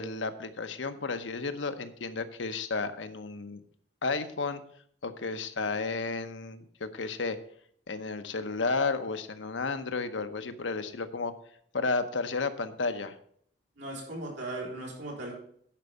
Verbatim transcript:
la aplicación, por así decirlo, entienda que está en un iPhone o que está en, yo qué sé, en el celular o está en un Android o algo así por el estilo, como para adaptarse a la pantalla. No es como tal, no es como tal